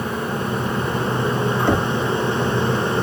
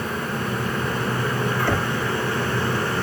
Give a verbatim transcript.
(no speech)